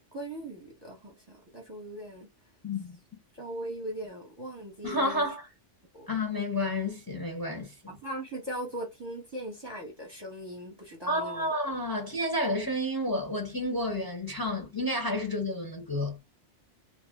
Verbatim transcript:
关于雨的，好像，但是我有点稍微有点忘记哈哈，那是。啊，没关系，没关系。好像是叫做听见下雨的声音，不知道你有没有？哦，听见下雨的声音，我我听过原唱，应该还是周杰伦的歌。